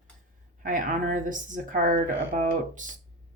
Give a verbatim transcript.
High Honor, this is a card about